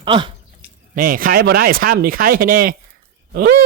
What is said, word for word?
เออแน่ขายบ่ได้ซ้ำนี่ขายให้แน่